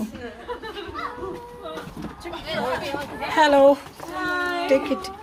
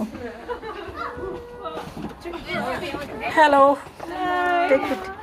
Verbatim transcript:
Hello. Take it.